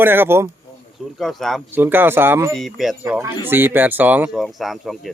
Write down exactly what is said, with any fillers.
เนี่ยครับผมศูนย์เก้าสามศูนย์เก้าสามสี่แปดสองสี่แปดสองสองสามสองเจ็ด